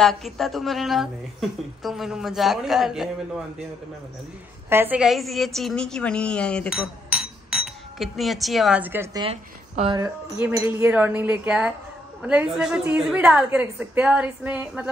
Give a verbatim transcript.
ਕੀਤਾ तू मेरे नाल तू मेनू मजाक कर वैसे गाइस ये चीनी की बनी हुई है ये देखो कितनी अच्छी आवाज करते हैं और ये मेरे लिए रोनी लेके आया मतलब इसमें कोई चीज भी डाल के रख सकते हैं और इसमें मतलब